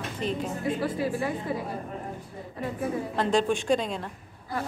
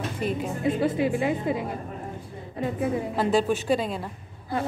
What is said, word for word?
ठीक है, इसको स्टेबलाइज करेंगे और अब क्या करेंगे? अंदर पुश करेंगे ना।